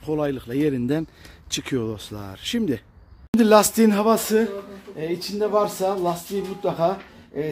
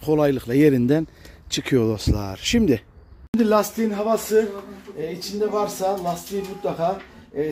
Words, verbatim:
kolaylıkla yerinden çıkıyor dostlar. Şimdi, şimdi lastiğin havası e, içinde varsa lastiği mutlaka